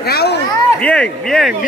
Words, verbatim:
Raúl. Bien, bien, bien.